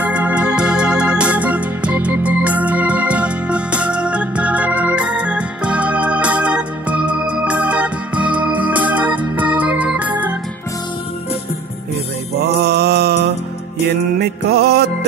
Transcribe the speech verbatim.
இறைவா என்னை காத்த